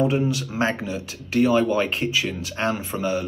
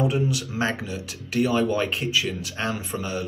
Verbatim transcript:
Howdens Magnet D I Y Kitchens, Anne from Earl.